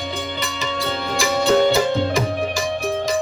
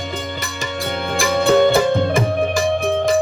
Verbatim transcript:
(no speech)